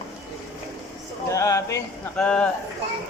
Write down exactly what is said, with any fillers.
Na ate, naka